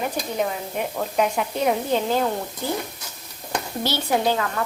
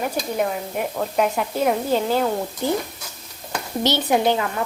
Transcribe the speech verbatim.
சட்டியில் வந்து ஒரு க சட்டியில் வந்து எண்ணெயை ஊற்றி பீன்ஸ் வந்து எங்கள் அம்மா